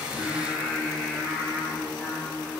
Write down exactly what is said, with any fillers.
(no speech)